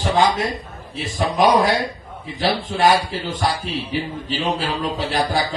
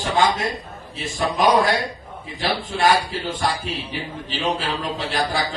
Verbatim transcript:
सभा में ये संभव है कि जन सुराज के जो साथी जिन जिलों में हम लोग पदयात्रा